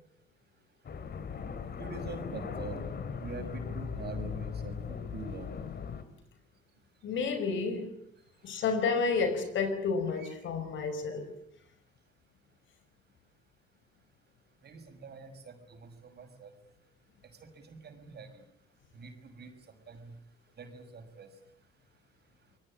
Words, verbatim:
You deserve a thought. You have been too hard on yourself for too long. Maybe sometimes I expect too much from myself. Maybe sometimes I accept too much from myself. Expectation can be heavy. You need to breathe sometimes, let yourself rest.